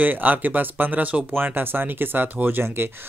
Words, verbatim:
आपके पास पंद्रह सौ पॉइंट आसानी के साथ हो जाएंगे।